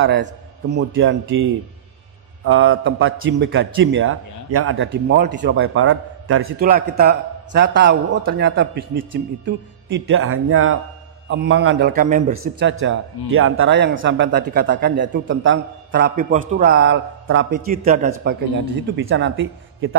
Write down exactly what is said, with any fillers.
kemudian di uh, tempat gym Mega Gym ya, ya, yang ada di mall di Surabaya Barat. Dari situlah kita saya tahu oh ternyata bisnis gym itu tidak hanya uh, mengandalkan membership saja. Hmm. Di antara yang sampai tadi katakan yaitu tentang terapi postural, terapi cedera dan sebagainya. Hmm. Di situ bisa nanti kita